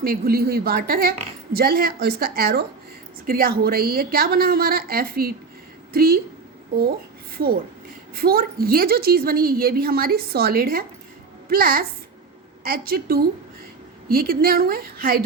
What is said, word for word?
में घुली हुई वाटर है, जल है, और इसका एरो क्रिया हो रही है। क्या बना हमारा F E three O four four ये जो चीज़ बनी है ये भी हमारी सॉलिड है, प्लस एच टू ये कितने अणु हैं हाइड्रो